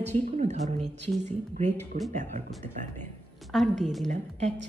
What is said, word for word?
যে কোনো ধরনের চিজই গ্রেট করে ব্যবহার করতে পারবেন। আর দিয়ে দিলাম এক